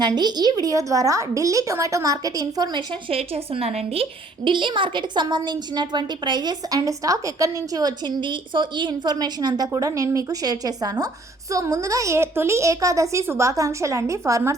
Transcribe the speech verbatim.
అండి ఈ వీడియో ద్వారా Delhi tomato market information share చేస్తున్నానండి. ఢిల్లీ మార్కెట్కి సంబంధించినటువంటి ప్రైజెస్ అండ్ స్టాక్ ఎక్కడి నుంచి వచ్చింది, సో ఈ ఇన్ఫర్మేషన్ అంతా కూడా నేను మీకు షేర్ చేస్తాను. సో ముందుగా ఏ తొలి ఏకాదశి శుభాకాంక్షలు అండి ఫార్మర్స్